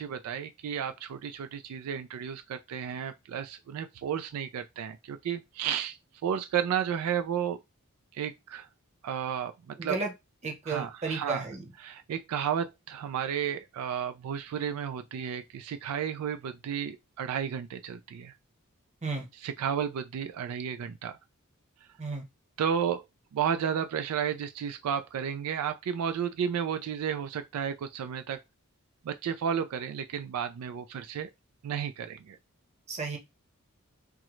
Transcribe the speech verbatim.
ये बताई कि आप छोटी-छोटी चीज़ें इंट्रोड्यूस करते हैं प्लस उन्हें फ़ोर्स नहीं करते हैं क्योंकि फ़ोर्स करना जो है वो एक अ, मतलब गलत एक हाँ, तरीका हाँ, है ये। एक कहावत हमारे अ, भोजपुरी में होती है कि सिखाई हुई बुद्धि अढ़ाई घंटे चलती है, हुँ, सिखावल बुद्धि अढ़ाइये घंटा। हुँ, तो बहुत ज़्यादा प्रेशराइज़ जिस चीज़ को आप करेंगे, आपकी मौजूदगी में वो चीज़ें हो सकता है कुछ समय तक बच्चे फ़ॉलो करें, लेकिन बाद में वो फिर से नहीं करेंगे। सही।